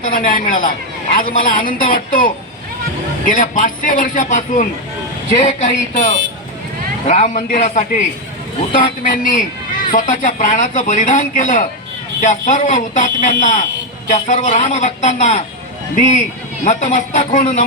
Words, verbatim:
न्याय मिळाला. आज मला आनंद वाटतो. गेल्या पाचशे वर्षापासून जे काही इथं राम मंदिरासाठी हुतात्म्यांनी स्वतःच्या प्राणाचं बलिदान केलं, त्या सर्व हुतात्म्यांना, त्या सर्व राम भक्तांना मी नतमस्तक होऊन